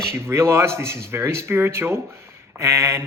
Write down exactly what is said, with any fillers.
She realized this is very spiritual, and